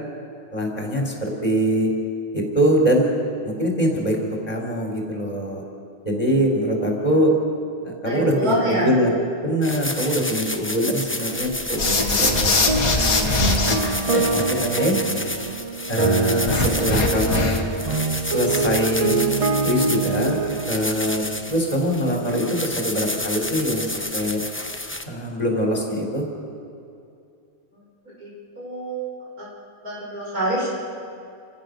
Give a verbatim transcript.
langkahnya seperti itu dan mungkin itu yang terbaik untuk kamu gitu loh. Jadi menurut aku, eee, kamu Tarik udah punya ulur ya? keunggulan bener, kamu udah punya keunggulan sebenarnya untuk menghadapi tantangan. Nah, yang ingin aku tanyain, eee, setelah kamu selesai wisuda, eee, terus kamu ngelamar itu udah sampai berapa kali sih yang sampai, eee, belum lolosnya itu? Waktu itu, eee, baru dua kali sih.